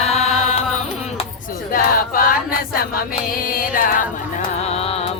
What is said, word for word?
రామం సుధాపాన సమమే రామనామం.